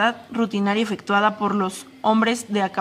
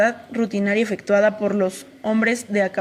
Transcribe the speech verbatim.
rutinaria efectuada por los hombres de a caballo.